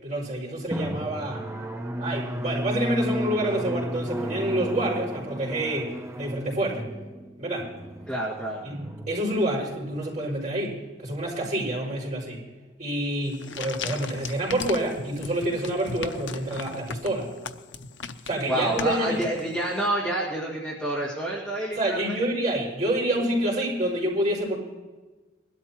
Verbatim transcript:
Entonces, y eso se le llamaba... Ay, bueno, básicamente son lugares donde se, donde se ponían los guardias a proteger el frente fuerte, ¿verdad? Claro, claro. Y esos lugares no se pueden meter ahí, que son unas casillas, vamos a decirlo así. Y, pues, por ejemplo, te cierran por fuera y tú solo tienes una abertura donde entra la, la pistola. O sea, que wow, ya, no, ya, ya no, ya, ya lo tiene todo resuelto ahí. O sea, yo, yo iría ahí, yo iría a un sitio así donde yo pudiese... Por,